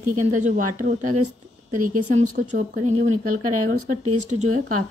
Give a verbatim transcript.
मेथी के अंदर जो वाटर होता है अगर इस तरीके से हम उसको चॉप करेंगे वो निकल कर आएगा और उसका टेस्ट जो है काफ़ी